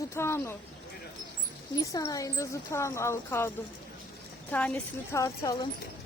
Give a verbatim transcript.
Zutano. Nisan ayında Zutano avokadım. Tanesini tartalım.